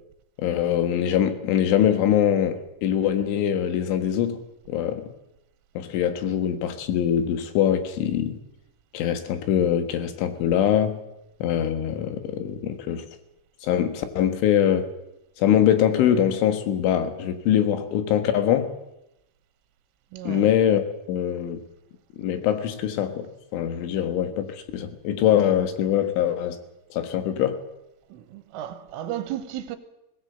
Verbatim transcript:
Euh, on n'est jamais, on n'est jamais vraiment éloignés euh, les uns des autres. Ouais. Parce qu'il y a toujours une partie de, de soi qui, qui reste un peu, euh, qui reste un peu là. Euh, donc euh, ça, m- ça me fait, euh, ça m'embête un peu dans le sens où bah, je vais plus les voir autant qu'avant, Ouais. mais, euh, mais pas plus que ça, quoi. Enfin, je veux dire, ouais, pas plus que ça. Et toi, à ce niveau-là, t'as- ça te fait un peu peur? Un, un, un tout petit peu.